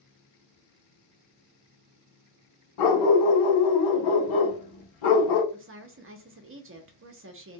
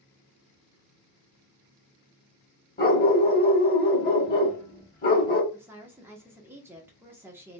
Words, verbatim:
The Osiris and Isis of Egypt were associated